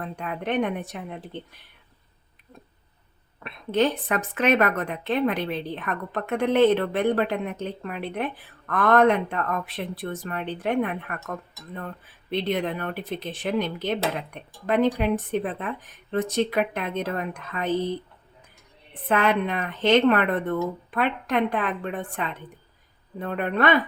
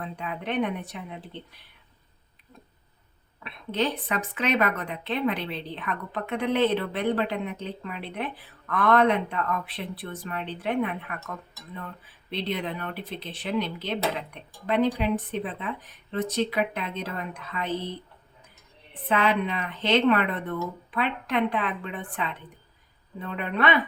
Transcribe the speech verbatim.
ಅಂತ ಆದರೆ ನನ್ನ ಚಾನಲ್ಗೆ ಗೆ ಸಬ್ಸ್ಕ್ರೈಬ್ ಆಗೋದಕ್ಕೆ ಮರಿಬೇಡಿ. ಹಾಗೂ ಪಕ್ಕದಲ್ಲೇ ಇರೋ ಬೆಲ್ ಬಟನ್ನ ಕ್ಲಿಕ್ ಮಾಡಿದರೆ ಆಲ್ ಅಂತ ಆಪ್ಷನ್ ಚೂಸ್ ಮಾಡಿದರೆ ನಾನು ಹಾಕೋ ನೋ ವಿಡಿಯೋದ ನೋಟಿಫಿಕೇಷನ್ ನಿಮಗೆ ಬರುತ್ತೆ. ಬನ್ನಿ ಫ್ರೆಂಡ್ಸ್, ಇವಾಗ ರುಚಿಕಟ್ಟಾಗಿರುವಂತಹ ಈ ಸಾರನ್ನ ಹೇಗೆ ಮಾಡೋದು, ಪಟ್ ಅಂತ ಆಗಿಬಿಡೋ ಸಾರಿದು ನೋಡೋಣವಾ.